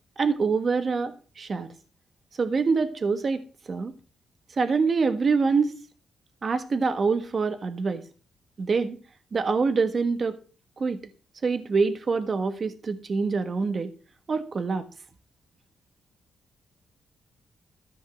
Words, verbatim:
and over uh, shares. So when the chose it, uh, suddenly everyone's asked the owl for advice. Then the owl doesn't uh, quit, so it wait for the office to change around it or collapse.